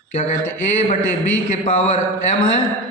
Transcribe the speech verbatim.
क्या कहते हैं, ए बटे बी के पावर एम है